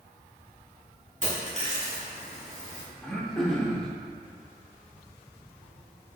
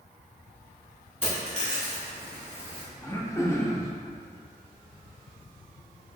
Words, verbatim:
(no speech)